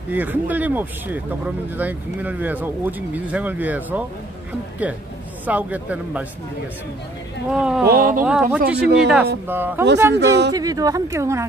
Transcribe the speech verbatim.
이 흔들림 없이 더불어민주당이 국민을 위해서 오직 민생을 위해서 함께 싸우겠다는 말씀드리겠습니다. 와, 와 너무 와, 감사합니다. 멋지십니다. 건강제이 티비도 함께 응원하겠습니다.